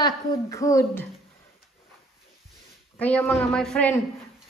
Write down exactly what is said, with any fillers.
Good, good. Kaya mga my friend,